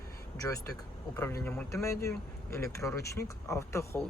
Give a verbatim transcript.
джойстик управління мультимедією, електроручник, автохолд.